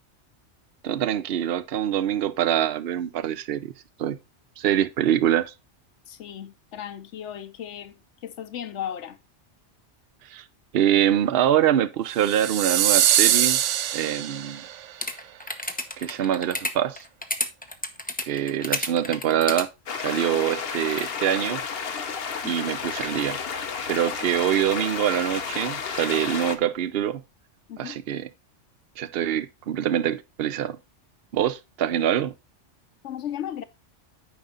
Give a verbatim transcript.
Todo tranquilo, acá un domingo para ver un par de series. Estoy. Series, películas. Sí, tranqui hoy. ¿Qué, qué estás viendo ahora? Em, ahora me puse a hablar una nueva serie em, que se llama The Last of Us, que la segunda temporada salió este, este año y me puse al día. Pero que hoy domingo a la noche sale el nuevo capítulo, Ujú. así que ya estoy completamente actualizado. ¿Vos estás viendo algo? ¿Cómo se llama?